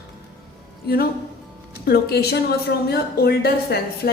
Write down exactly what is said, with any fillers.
you know, location or from your older self. Like